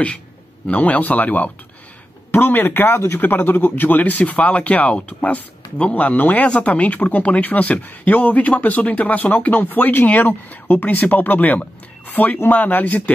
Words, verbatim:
hoje não é um salário alto. Para o mercado de preparador de goleiro se fala que é alto, mas vamos lá, não é exatamente por componente financeiro. E eu ouvi de uma pessoa do Internacional que não foi dinheiro o principal problema, foi uma análise técnica.